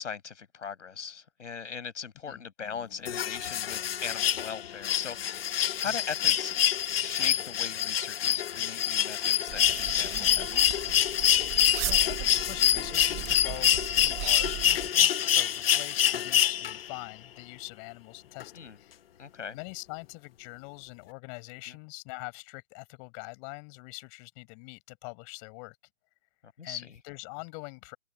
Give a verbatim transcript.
scientific progress, and, and it's important to balance innovation with animal welfare. So, how do ethics shape the way researchers create new methods that improve animal health? So ethics push researchers to follow the three R's principle, so replace, reduce, and refine the use of animals in testing. Hmm. Okay. Many scientific journals and organizations now have strict ethical guidelines researchers need to meet to publish their work. Let me And see. there's ongoing